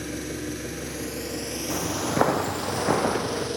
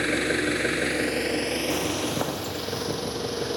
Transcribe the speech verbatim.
(no speech)